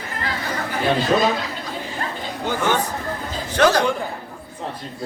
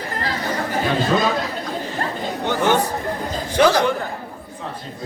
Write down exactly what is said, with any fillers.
Yani sonra. Şurada.